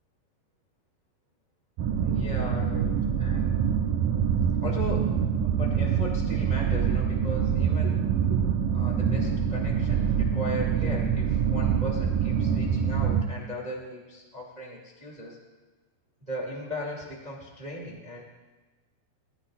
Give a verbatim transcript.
Yeah, right. And also, but effort still matters, you know, because even uh, the best connections require care. If one person keeps reaching out and the other keeps offering excuses, the imbalance becomes draining. And